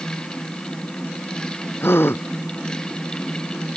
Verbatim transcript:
(no speech)